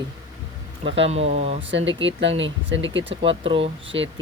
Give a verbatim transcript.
baka mo syndicate lang ni syndicate sa four seven